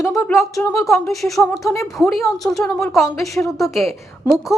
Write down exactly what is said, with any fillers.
নম্বর block Trinamool কংগ্রেসের সমর্থনে ভুরি অঞ্চল তৃণমূল কংগ্রেসের উদ্যোগে মুখ্য